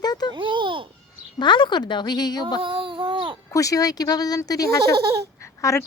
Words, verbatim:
দাও তো, ভালো করে দাও। হি হি খুশি হয় কিভাবে যেন তুই হাসো। আর